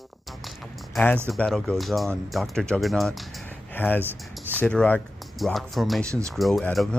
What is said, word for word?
As the battle goes on, Doctor Juggernaut has Sidorak rock formations grow out of him.